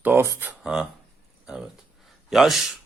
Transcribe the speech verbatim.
Dost. Ha, evet. Yaş.